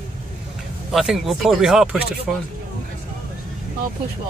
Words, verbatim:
I think we'll probably be hard pushed to find. Hard push what?